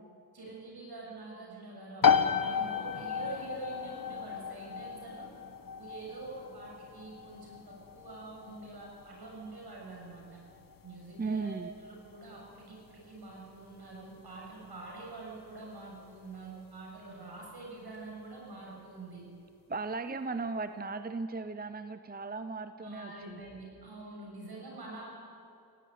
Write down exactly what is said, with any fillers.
చిరంజీవి గారు, నాగార్జున గారు hero heroine ఉండేవాడు సైలెన్స్ ఏదో వాటికి కొంచెం తక్కువ ఉండేవాళ్ళు అట్లా ఉండేవాళ్ళు అనమాట. మ్యూజిక్ కూడా అప్పటికి ఇప్పటికి మారుతూ ఉన్నారు, పాటలు పాడేవాళ్ళు కూడా మారుతూ ఉన్నారు, పాటలు రాసే విధానం కూడా మారుతుంది. అలాగే మనం వాటిని ఆదరించే విధానం కూడా చాలా మారుతూనే వచ్చింది. మారిందండి. అవును. నిజంగా మన